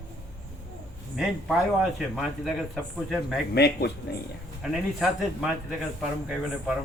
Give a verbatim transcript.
main પાયો આ છે, પાંચ જગત સબ કુછ है मैं मैं कुछ नहीं है, અને એની સાથે જ પાંચ જગત પરમ કહેવાય પરમ